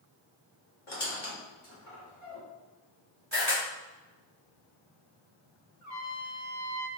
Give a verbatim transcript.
(no speech)